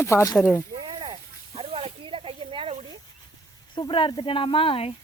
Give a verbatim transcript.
பாத்துரு. சூப்பரா எடுத்துட்டேனாமா.